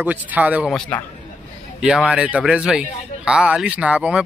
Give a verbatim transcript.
कुछ था। देखो मसला ये हमारे तबरेज भाई, हाँ आलिश ना आप हमें